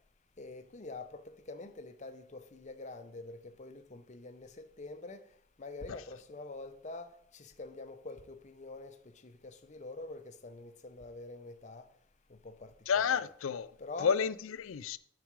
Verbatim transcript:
E quindi ha praticamente l'età di tua figlia grande, perché poi lui compie gli anni a settembre. Magari la prossima volta ci scambiamo qualche opinione specifica su di loro, perché stanno iniziando ad avere un'età un po' particolare. Certo, Però volentierissimo.